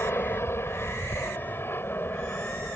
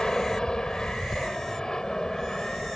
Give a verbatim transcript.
(no speech)